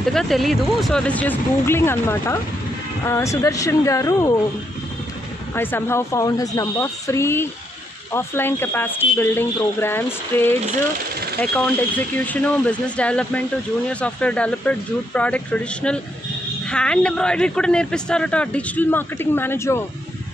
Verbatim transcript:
పెద్దగా తెలీదు. So I was just googling అనమాట. సుదర్శన్ గారు I somehow found his number. Free offline capacity building programmes, trades, account execution, business development, junior software developer, jute product, traditional hand embroidery కూడా నేర్పిస్తారట. Digital marketing manager.